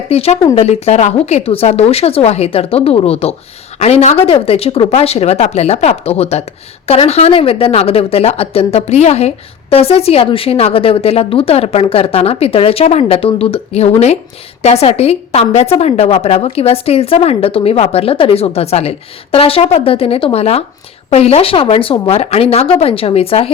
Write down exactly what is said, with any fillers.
व्यक्तीच्या कुंडलीतला राहू केतूचा दोष जो आहे तर तो दूर होतो आणि नागदेवतेची कृपा आशीर्वाद आपल्याला प्राप्त होतात, कारण हा नैवेद्य नागदेवतेला अत्यंत प्रिय आहे। तसेच या दिवशी नागदेवतेला दूध अर्पण करताना पितळेच्या भांड्यातून दूध घेऊ नये, त्यासाठी तांब्याचं भांडं वापरावं किंवा स्टीलचं भांडं तुम्ही वापरलं तरी सुद्धा चालेल। तर अशा पद्धतीने तुम्हाला पहिला श्रावण सोमवार आणि नागपंचमीचा